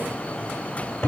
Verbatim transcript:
(no speech)